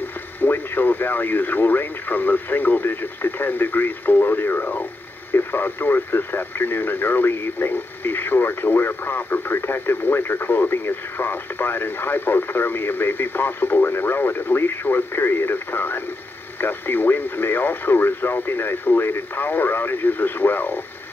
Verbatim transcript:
Wind chill values will range from the single digits to ten degrees below zero. If outdoors this afternoon and early evening, be sure to wear proper protective winter clothing as frostbite and hypothermia may be possible in a relatively short period of time. Gusty winds may also result in isolated power outages as well.